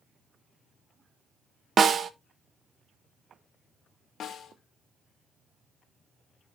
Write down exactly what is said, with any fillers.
(no speech)